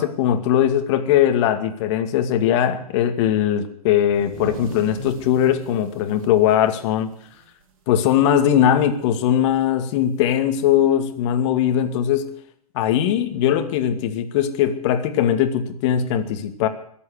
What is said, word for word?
como tú lo dices, creo que la diferencia sería el, el que, por ejemplo, en estos shooters como por ejemplo Warzone, pues son más dinámicos, son más intensos, más movidos. Entonces, ahí yo lo que identifico es que prácticamente tú te tienes que anticipar